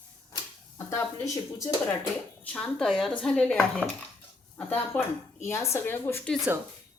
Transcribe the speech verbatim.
आता आपले शेपूचे पराठे छान तयार झालेले आहे. आता आपण या सगळ्या गोष्टीचं